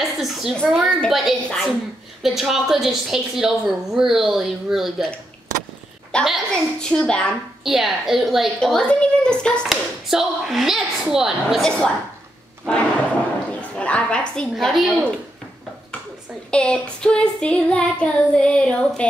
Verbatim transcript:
That's the super word, but it's um, the chocolate just takes it over really, really good. That next, wasn't too bad. Yeah, it, like it um, wasn't even disgusting. So next one was this one. This one. I've actually. How do you? It's, like, it's twisted like a little bit.